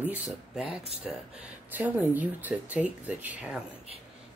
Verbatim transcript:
Lisa Baxter telling you to take the challenge.